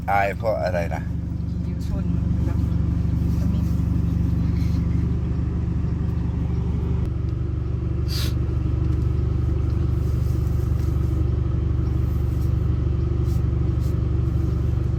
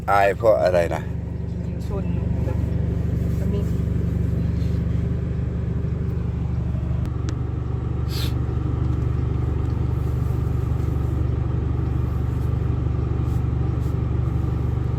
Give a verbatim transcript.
อายเพราะอะไรนะชนจะมี